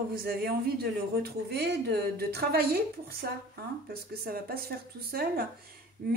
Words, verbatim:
Vous avez envie de le retrouver, de, de travailler pour ça, hein, parce que ça ne va pas se faire tout seul.